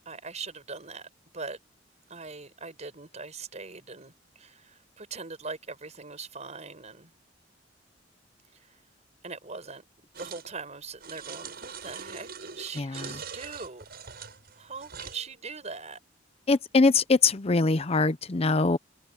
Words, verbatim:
I, I should have done that, but I I didn't. I stayed and pretended like everything was fine, and and it wasn't. The whole time I'm sitting there going, what the heck did she Yeah. just do? How could she do that? It's and it's it's really hard to know